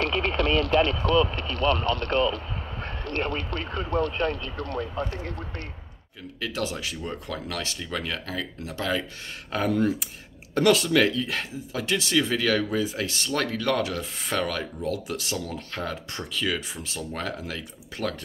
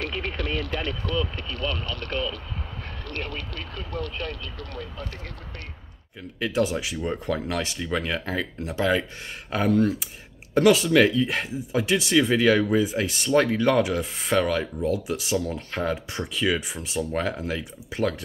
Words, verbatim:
I can give you some Ian Dennis quotes if you want on the goal. Yeah, we, we could well change it, couldn't we? I think it would be... And it does actually work quite nicely when you're out and about. Um, I must admit, you, I did see a video with a slightly larger ferrite rod that someone had procured from somewhere, and they plugged